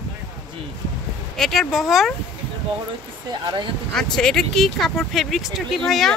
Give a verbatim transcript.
জি এটার বহর এটার বহর হচ্ছে আড়াই হাত। আচ্ছা এটা কি কাপড় ফেব্রিক্সটা কি ভাইয়া?